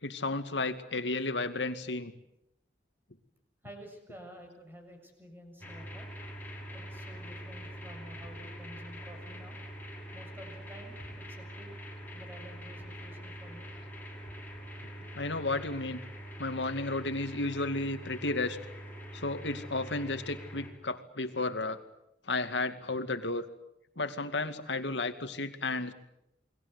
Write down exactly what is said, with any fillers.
It sounds like a really vibrant scene. I wish uh, I could have experienced uh, that. It's so different from how we consume coffee now. Most of the time, it's a quick, grab-and-go situation for me. I know what you mean. My morning routine is usually pretty rushed, so it's often just a quick cup before uh, I head out the door. But sometimes I do like to sit and